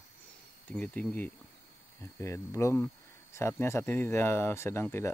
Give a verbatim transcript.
tinggi-tinggi. Oke, belum saatnya, saat ini sedang tidak